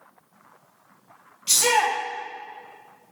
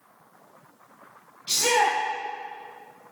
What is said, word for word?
Shit!